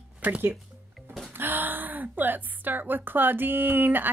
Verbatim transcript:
Pretty cute. Let's start with Claudine. I